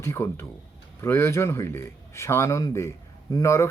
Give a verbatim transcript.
অধিকন্তু প্রয়োজন হইলে সানন্দে নরক